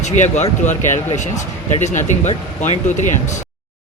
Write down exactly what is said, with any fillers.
which we have got through our calculations, that is nothing but zero point two three amps.